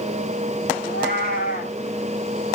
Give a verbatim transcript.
(no speech)